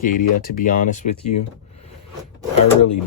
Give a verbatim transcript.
Cascadia, to be honest with you. I really